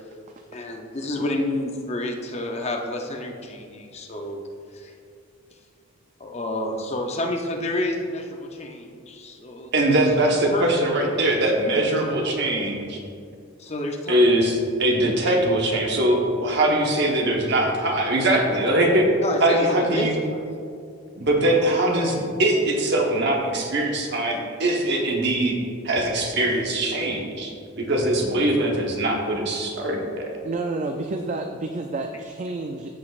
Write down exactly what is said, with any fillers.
And this is what it means for it to have less energy. So, uh, so that means that there is a measurable change. So, and that, that's the question right there. That measurable change so there's time. Is a detectable change. So how do you say that there's not time? Exactly. Like, no, how, how can you? But then, how does it itself not experience time if it indeed has experienced change? Because this wavelength is not what it's starting at. No, no, no. Because that because that change